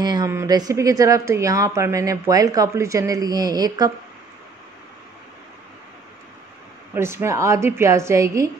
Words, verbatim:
हम रेसिपी की तरफ। तो यहाँ पर मैंने बॉयल काबुली चने लिए हैं एक कप और इसमें आधी प्याज जाएगी।